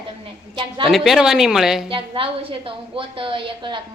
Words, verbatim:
તમને ક્યાંક અને પહેરવા નહીં મળે, ક્યાંક જવું છે તો હું પોત એક કલાક